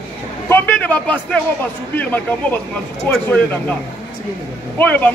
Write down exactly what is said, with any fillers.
Combien de pasteurs vont subir ma camo parce que